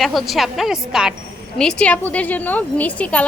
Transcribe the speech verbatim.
এটা হচ্ছে আপনার স্কার্ট, মিষ্টি আপুদের জন্য মিষ্টি কালার